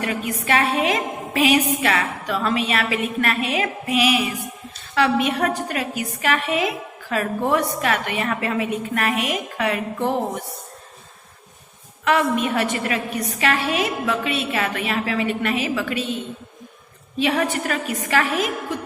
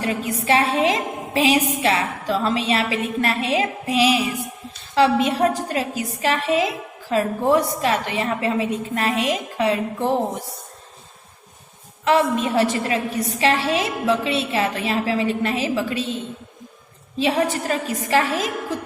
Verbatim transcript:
तो किसका है? भैंस का। तो हमें यहाँ पे लिखना है भैंस। अब यह चित्र किसका है? खरगोश का। तो यहाँ पे हमें लिखना है खरगोश। अब यह चित्र किसका है? बकरी का। तो यहाँ पे हमें लिखना है बकरी। यह चित्र किसका है? कुत्ता